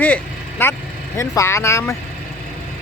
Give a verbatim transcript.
พี่นัดเห็นฝาน้ำไหม